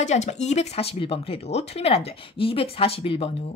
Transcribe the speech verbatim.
하지 않지만 이백사십일 번 그래도 틀리면 안 돼. 이백사십일 번 후